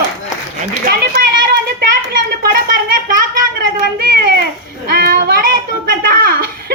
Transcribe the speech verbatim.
கண்டிப்பா எல்லாரும் வந்து தியேட்டர்ல வந்து படம் பாருங்க. காக்காங்கிறது வந்து வடைய தூக்கத்தான்.